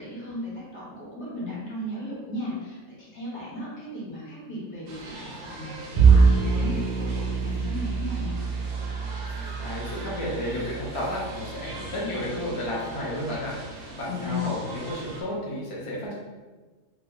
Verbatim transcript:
kỹ hơn về tác động của Covid mười chín trong giáo dục nha. Vậy thì theo bạn á, cái việc mà khác biệt về điều kiện và mặt hiệu quả của nhiều quốc gia Việt Nam nó như thế nào nè? Cái sự khác biệt về điều kiện học tập á, nó sẽ rất nhiều cái cơ hội việc làm sau này luôn bạn ạ. Bạn nào có một cái môi trường tốt thì sẽ dễ phát